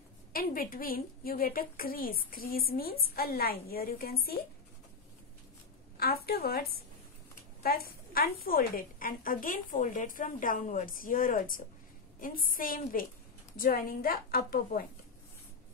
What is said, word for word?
In between you get a crease. Crease means a line. Here you can see. Afterwards, unfold it and again fold it from downwards. Here also in same way, joining the upper point.